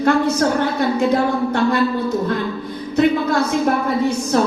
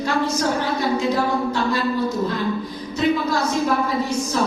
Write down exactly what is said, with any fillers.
Kami serahkan ke dalam tangan-Mu Tuhan. Terima kasih Bapa di sorga.